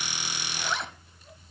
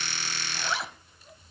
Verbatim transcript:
(no speech)